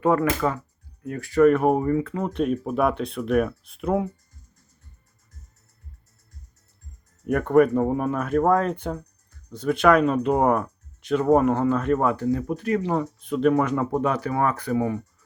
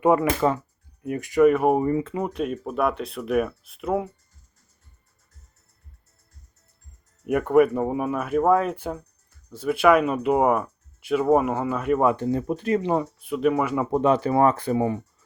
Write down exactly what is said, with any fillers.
вторника. Якщо його увімкнути і подати сюди струм, як видно, воно нагрівається. Звичайно, до червоного нагрівати не потрібно. Сюди можна подати максимум